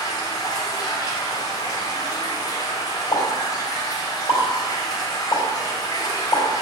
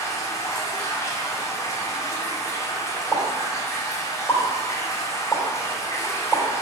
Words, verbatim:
(no speech)